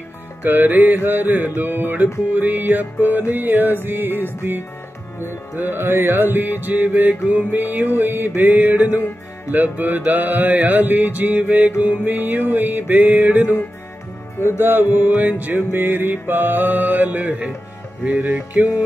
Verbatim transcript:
करे हर लोड़ पूरी अपनी अजीज दी अयाली जीवे घूमी हुई भेड़ नू लभदा अयाली जीवे घूमी हुई भेड़ नू खुदा वो इंज मेरी पाल है फिर क्यों